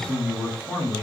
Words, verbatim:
whom you work formerly